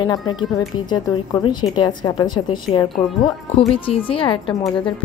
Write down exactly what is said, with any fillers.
আপনারা কিভাবে পিৎজা তৈরি করবেন সেটা আজকে আপনাদের সাথে শেয়ার করব। খুবই চিজি আর একটা মজাদার